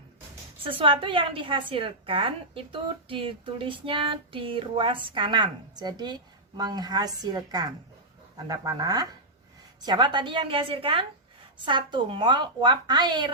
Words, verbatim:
Sesuatu yang dihasilkan itu ditulisnya di ruas kanan. Jadi menghasilkan. Tanda panah. Siapa tadi yang dihasilkan? Satu mol uap air.